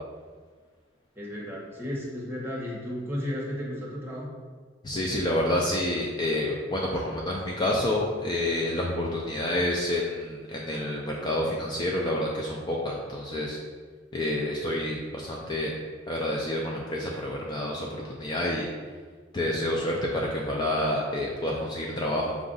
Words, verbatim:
Es verdad, sí, es, es verdad. ¿Y tú consideras que te gusta tu trabajo? Sí, sí, la verdad sí. Eh, bueno, por lo menos en mi caso, eh, las oportunidades en, en el mercado financiero, la verdad que son pocas. Entonces, eh, estoy bastante agradecido con la empresa por haberme dado esa oportunidad y te deseo suerte para que ojalá eh, puedas conseguir trabajo.